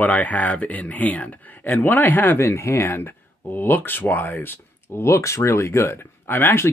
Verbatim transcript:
what I have in hand. And what I have in hand, looks-wise, looks really good. I'm actually